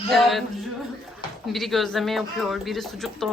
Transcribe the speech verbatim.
Evet. Biri gözleme yapıyor, biri sucuk